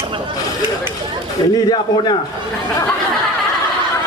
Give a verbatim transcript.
Ini dia pohonnya.